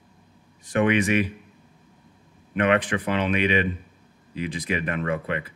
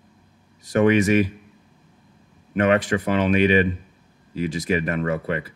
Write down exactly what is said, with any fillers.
So easy. No extra funnel needed. You just get it done real quick.